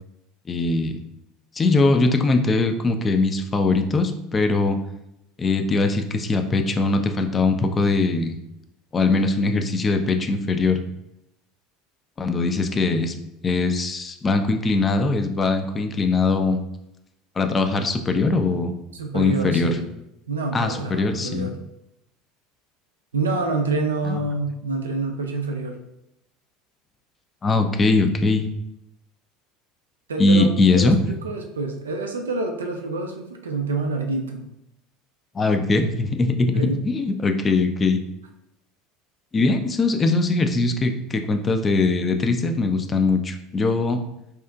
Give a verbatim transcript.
Y sí, yo, yo te comenté como que mis favoritos, pero eh, te iba a decir que si a pecho no te faltaba un poco de, o al menos un ejercicio de pecho inferior. Cuando dices que es, es banco inclinado, ¿es banco inclinado para trabajar superior o, o Superior, inferior? sí. No, Ah, para trabajar superior, sí. superior. Y no, no Ah, entreno, no entreno el pecho inferior. ah, ok, ok. Te, te ¿Y, lo, y te lo eso? explico después. E- Esto te lo, te lo explico después porque es un tema larguito. Ah, ok. Sí. Ok, ok. Y bien, esos, esos ejercicios que, que cuentas de, de tríceps me gustan mucho. Yo